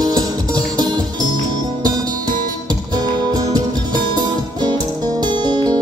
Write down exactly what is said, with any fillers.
(no speech)